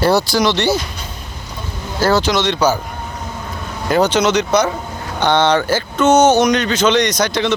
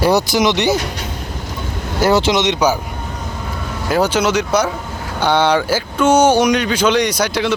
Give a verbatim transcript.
এ হচ্ছে নদী, এ হচ্ছে নদীর পাড়, এ হচ্ছে নদীর পাড়। আর একটু উনিশ বিশ হলে এই সাইডটা কিন্তু